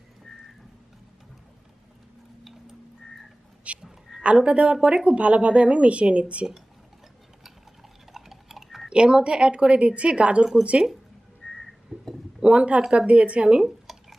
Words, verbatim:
আলুটা দেওয়ার পরে খুব ভালোভাবে আমি মিশিয়ে নিচ্ছি। এর মধ্যে অ্যাড করে দিচ্ছি গাজর কুচি, ওয়ান থার্ড কাপ দিয়েছি আমি।